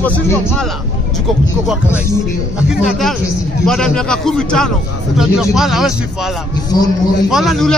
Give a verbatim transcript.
Kusini Mala tuko kwa Christ. Lakini nadhani baada ya miaka kumi na tano utajua Mala wewe si Fala. Fala ni ule